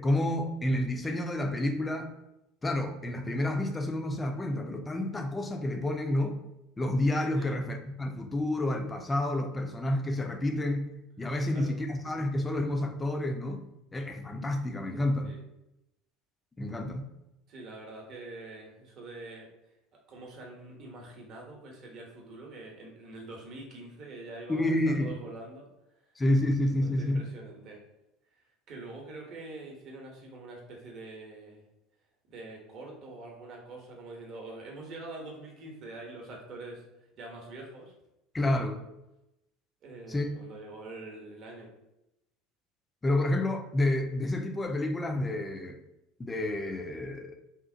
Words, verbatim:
Como en el diseño de la película, claro, en las primeras vistas uno no se da cuenta, pero tanta cosa que le ponen, ¿no? Los diarios que refieren al futuro, al pasado, los personajes que se repiten y a veces ni siquiera sabes que son los mismos actores, ¿no? Es, es fantástica, me encanta, Sí. me encanta. Sí, la verdad que eso de cómo se han imaginado que sería el futuro, que en, en el dos mil quince que ya íbamos a estar todos volando, Sí, sí, sí, sí, sí, bastante sí. impresionante. Que luego creo que hicieron así como una especie de, de corto o alguna cosa, como diciendo, hemos llegado al dos mil quince, ahí los actores ya más viejos, Claro, eh, sí. cuando llegó el, el año. Pero por ejemplo, de, de ese tipo de películas de, de